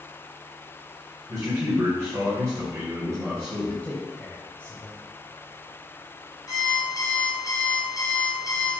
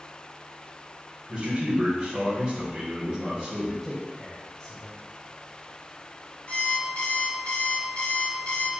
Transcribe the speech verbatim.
Mister T-Bird saw instantly that it was not Sylvie. Take care, Sylvie.